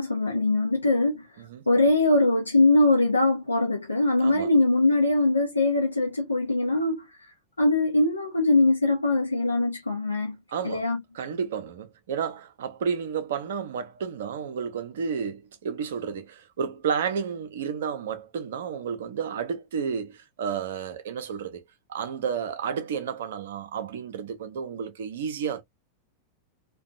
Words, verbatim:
சொல்வேன். நீங்க வந்துட்டு ம்ஹ்ம். ஒரே ஒரு சின்ன ஒரு இதா போறதுக்கு, அந்த மாரி ஆமா. நீங்க முன்னாடியே வந்து சேகரிச்சு வச்சு போயிட்டீங்கன்னா, அது இன்னும் கொஞ்சம் நீங்க சிறப்பா அத செய்யலான்னு வச்சுக்கோங்களேன். ஆமா. இல்லையா? கண்டிப்பா மேம். ஏன்னா, அப்படி நீங்க பண்ணா மட்டும் தான் உங்களுக்கு வந்து எப்படி சொல்றது? ஒரு பிளானிங் இருந்தா மட்டும் தான் உங்களுக்கு வந்து அடுத்து அ என்ன சொல்றது? அந்த அடுத்து என்ன பண்ணலாம்? அப்படின்றதுக்கு வந்து உங்களுக்கு ஈஸியா